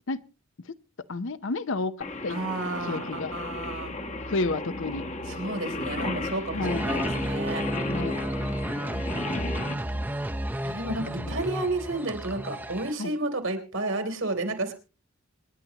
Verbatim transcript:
なずっと雨雨が多かったい記憶が、冬は特に。そうですね。そうかもしれないですね。はい。でもなんかイタリアに住んでるとなんか美味しいものがいっぱいありそうで、なんか